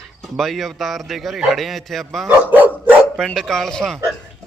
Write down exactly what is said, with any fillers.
ਬਾਈ ਅਵਤਾਰ ਦੇ ਘਰੇ ਖੜੇ ਆ ਇੱਥੇ ਆਪਾਂ ਪਿੰਡ ਕਾਲਸਾ